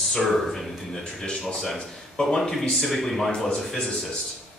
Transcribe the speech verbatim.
serve in, in the traditional sense, but one can be civically mindful as a physicist.